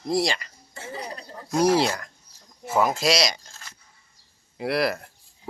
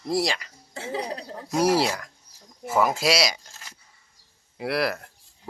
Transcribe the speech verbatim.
นี่อ่ะนี่อ่ะของแท้เออ